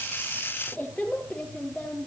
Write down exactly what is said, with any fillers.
Estamos presentando